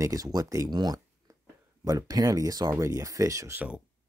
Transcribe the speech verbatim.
niggas what they want. But apparently it's already official. So